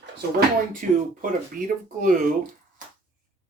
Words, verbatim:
So we're going to put a bead of glue